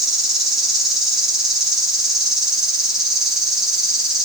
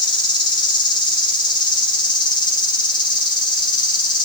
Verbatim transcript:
(no speech)